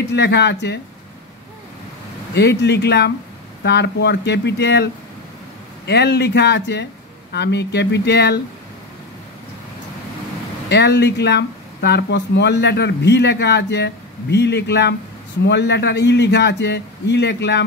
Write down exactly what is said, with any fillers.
লেখা আছে, এইট লিখলাম। তারপর ক্যাপিটাল এল লেখা আছে, আমি ক্যাপিটাল এল লিখলাম। তারপর স্মল লেটার ভি লেখা আছে, ভি লিখলাম। স্মল লেটার ই লেখা আছে, ই লিখলাম।